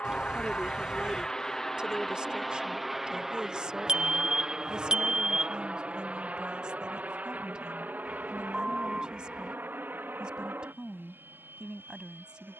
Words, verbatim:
Probably had led to their destruction, to his certainly, the smoldering flames within their breasts that had threatened him, and the manner in which he spoke was but a tone giving utterance to the